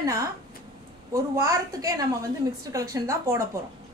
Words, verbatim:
நான் ஒரு வாரத்துக்கே நம்ம வந்து மிக்ஸ்டு கலெக்ஷன் தான் போட போறோம்.